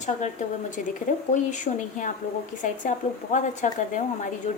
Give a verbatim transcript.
अच्छा करते हुए मुझे दिख रहे हो, कोई इश्यू नहीं है आप लोगों की साइड से, आप लोग बहुत अच्छा कर रहे हो। हमारी जो